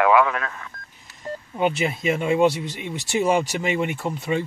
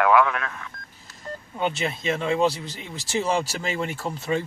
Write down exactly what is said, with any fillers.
Oh, have a minute. Roger. Yeah, no, he was. He was. He was too loud to me when he come through.